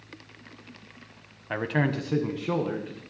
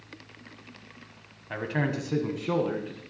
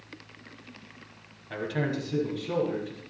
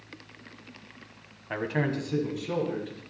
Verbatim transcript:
I returned to Sidney's shoulder to